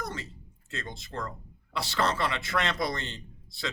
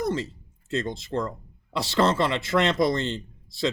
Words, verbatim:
Tell me, giggled Squirrel. A skunk on a trampoline.